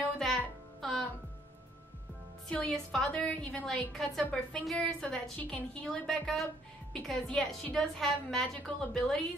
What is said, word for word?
know that um, Celia's father even like cuts up her finger so that she can heal it back up, because yeah, she does have magical abilities,